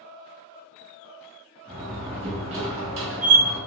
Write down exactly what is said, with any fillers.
(no speech)